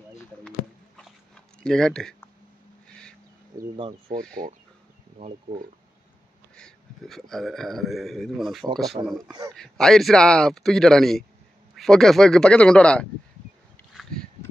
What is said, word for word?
இங்கே காட்டு. இதுதான் ஃபோர் கோர், நாலு கோர். அது அது இது பண்ண ஃபோக்கஸ் பண்ணணும். ஆயிடுச்சுடா, தூக்கிட்டடா நீ. ஃபோக்கஸ் பக்கத்தில் கொண்டு வாடா.